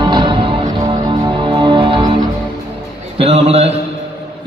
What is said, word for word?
പിന്നെ നമ്മുടെ